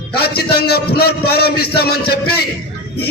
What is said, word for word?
ఖచ్చితంగా పునఃప్రారంభిస్తామని చెప్పి